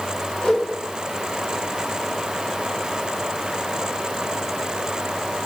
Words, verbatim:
(no speech)